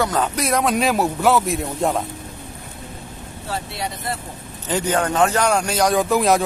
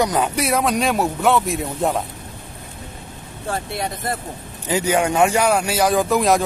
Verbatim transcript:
Come on, be a name of Bloody on Jala. Eh, they are not Yala, Nia, your